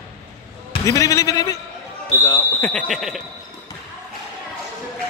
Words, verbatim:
Leave it, leave it, leave it, leave it. It's out.